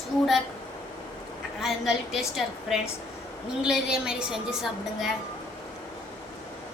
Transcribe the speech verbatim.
சூடாக இருந்தாலும் டேஸ்ட்டாக இருக்குது ஃப்ரெண்ட்ஸ். நீங்களே இதே மாதிரி செஞ்சு சாப்பிடுங்க.